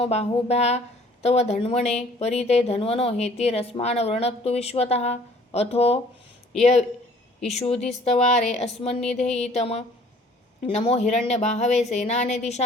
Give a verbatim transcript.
बाहुभ्यः तव धन्वणे परिते धन्वनो हेतिरस्मान् वृणक्तु विश्वतः अथो य ईशुधिस्तवारे अस्मन्निधेयितम नमो हिरण्यबाहवे सेनाने दिशा